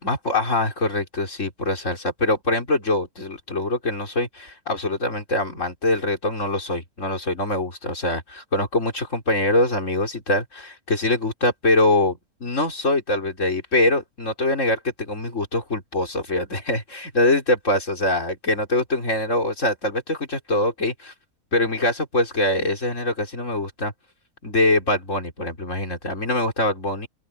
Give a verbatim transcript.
Más, po- ajá, es correcto, sí, pura salsa. Pero, por ejemplo, yo, te, lo te lo juro que no soy absolutamente amante del reggaetón, no lo soy, no lo soy, no me gusta. O sea, conozco muchos compañeros, amigos y tal, que sí les gusta, pero no soy tal vez de ahí. Pero no te voy a negar que tengo mis gustos culposos, fíjate. No sé si te pasa, o sea, que no te gusta un género, o sea, tal vez tú escuchas todo, ok, pero en mi caso, pues que ese género casi no me gusta de Bad Bunny, por ejemplo, imagínate, a mí no me gusta Bad Bunny.